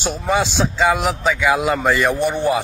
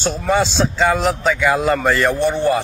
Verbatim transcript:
Sumasakala dagaalamaya war waa